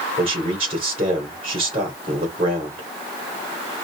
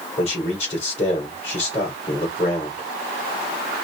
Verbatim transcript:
When she reached its stem, she stopped and looked round.